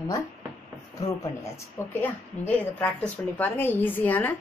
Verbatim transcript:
நம்ம ப்ரூவ் பண்ணியாச்சு. ஓகேயா? நீங்கள் இதை ப்ராக்டிஸ் பண்ணி பாருங்கள். ஈஸியான